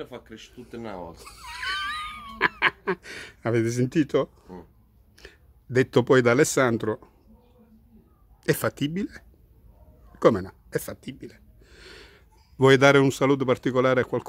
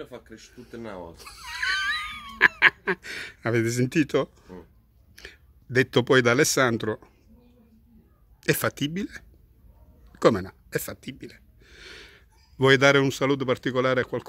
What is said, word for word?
fa cresciuto una volta. Avete sentito? Mm. Detto poi da Alessandro, è fattibile? Come no? È fattibile. Vuoi dare un saluto particolare a qualcuno?